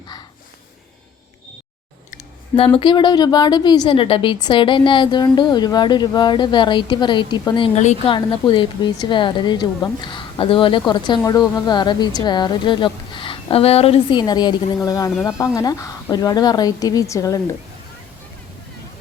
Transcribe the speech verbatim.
നമുക്കിവിടെ ഒരുപാട് ബീച്ച് ഉണ്ട് കേട്ടോ. ബീച്ച് സൈഡ് തന്നെ ആയതുകൊണ്ട് ഒരുപാട് ഒരുപാട് വെറൈറ്റി വെറൈറ്റി. ഇപ്പോൾ നിങ്ങൾ ഈ കാണുന്ന പുതിയ ബീച്ച് വേറൊരു രൂപം, അതുപോലെ കുറച്ച് അങ്ങോട്ട് പോകുമ്പോൾ വേറെ ബീച്ച് വേറൊരു ലൊ വേറൊരു സീനറി ആയിരിക്കും നിങ്ങൾ കാണുന്നത്. അപ്പോൾ അങ്ങനെ ഒരുപാട് വെറൈറ്റി ബീച്ചുകളുണ്ട്.